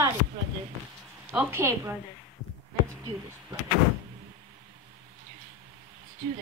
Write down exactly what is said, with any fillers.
Got it, brother. Okay, brother. Let's do this, brother.